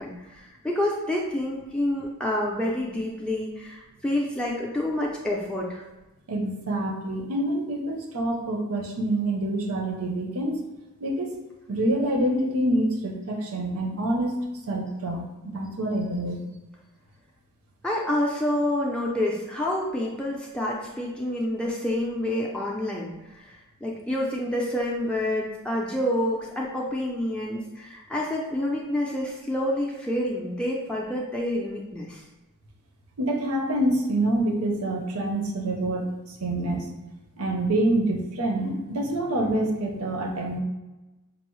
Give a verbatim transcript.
because they thinking uh, very deeply feels like too much effort. Exactly. And when people stop uh, questioning individuality weakens, because real identity needs reflection and honest self talk. That's what I believe. I also notice how people start speaking in the same way online, like using the same words, uh, jokes, and opinions, as if uniqueness is slowly fading. They forget their uniqueness. That happens, you know, because uh, trends reward sameness, and being different does not always get uh, attention.